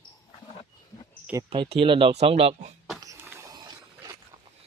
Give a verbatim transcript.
เก็บไปทีละดอกสองดอก